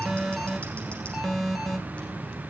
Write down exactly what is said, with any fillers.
(no speech)